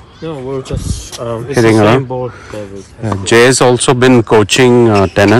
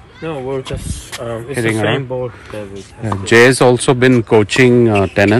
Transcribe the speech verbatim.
No, we're just um, it's the same board. Uh, Jay's also been coaching uh, tennis.